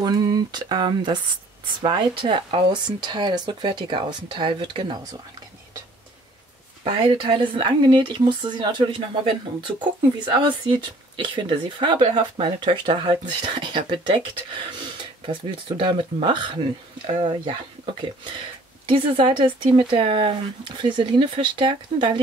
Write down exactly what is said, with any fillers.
Und ähm, das zweite Außenteil, das rückwärtige Außenteil, wird genauso angenäht. Beide Teile sind angenäht. Ich musste sie natürlich nochmal wenden, um zu gucken, wie es aussieht. Ich finde sie fabelhaft. Meine Töchter halten sich da eher bedeckt. Was willst du damit machen? Äh, ja, okay. Diese Seite ist die mit der Friseline verstärkten. Da